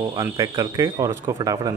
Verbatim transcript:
unpack करके और उसको फटाफट